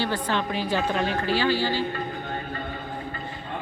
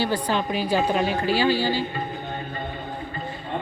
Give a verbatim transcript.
ਬੱਸਾਂ ਆਪਣੀ ਯਾਤਰਾ ਲਈ ਖੜੀਆਂ ਹੋਈਆਂ ਨੇ।